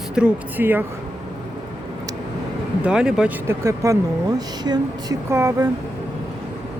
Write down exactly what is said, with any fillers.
інструкціях. Далі бачу таке пано ще цікаве.